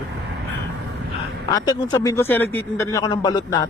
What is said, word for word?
Ate, kung sabihin ko sa'yo, nagtitinda rin ako ng balot natin.